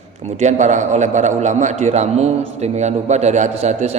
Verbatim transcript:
Kemudian para oleh para ulama diramu sedemikian rupa dari hadis-hadis